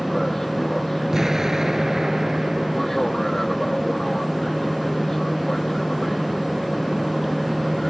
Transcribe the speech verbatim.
(no speech)